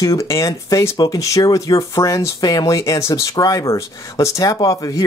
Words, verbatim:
YouTube and Facebook and share with your friends, family, and subscribers. Let's tap off of here.